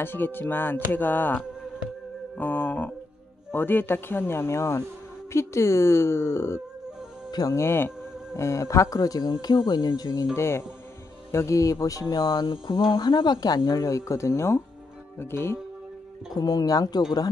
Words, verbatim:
아시겠지만 제가 어, 어디에다 키웠냐면 피트 병에 에, 밖으로 지금 키우고 있는 중인데, 여기 보시면 구멍 하나밖에 안 열려 있거든요. 여기 구멍 양쪽으로